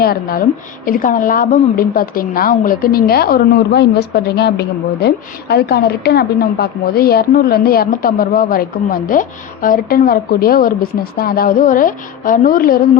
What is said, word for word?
இருந்தாலும் இதுக்கான லாபம் அப்படின்னு பார்த்துட்டிங்கன்னா உங்களுக்கு நீங்கள் ஒரு நூறுரூவா இன்வெஸ்ட் பண்ணுறீங்க அப்படிங்கும்போது அதுக்கான ரிட்டர்ன் அப்படின்னு நம்ம பார்க்கும்போது இரநூறுலேருந்து இரநூத்தம்பது ரூபா வரைக்கும் வந்து ரிட்டர்ன் வரக்கூடிய ஒரு பிஸ்னஸ் தான். அதாவது ஒரு நூறுலேருந்து